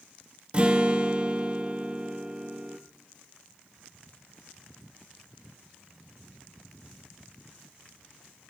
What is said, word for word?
(no speech)